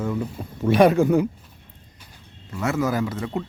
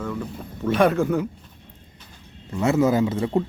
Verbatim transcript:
അതുകൊണ്ട് പിള്ളേർക്കൊന്നും പിള്ളേരെന്ന് പറയാൻ പറ്റത്തില്ല,